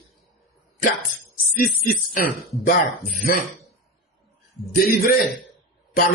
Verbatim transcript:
quatre six six un barre vingt, délivré